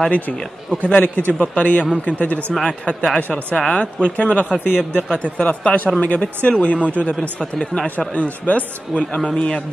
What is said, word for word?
خارجية. وكذلك يجي بطارية ممكن تجلس معك حتى عشر ساعات. والكاميرا الخلفية بدقة ثلاثة عشر ميجا بكسل وهي موجودة بنسخة الاثني عشر إنش بس، والأمامية